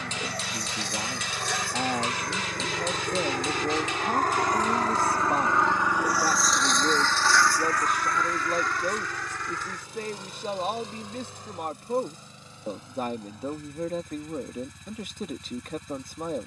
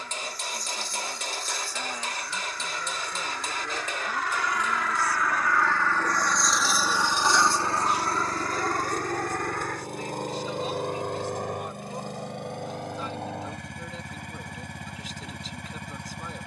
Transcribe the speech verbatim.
designed as film the world constantly respond. Diamond, though he heard every word and understood it too, kept on smiling.